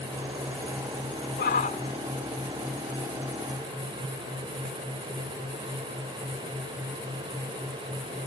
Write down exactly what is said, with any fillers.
(no speech)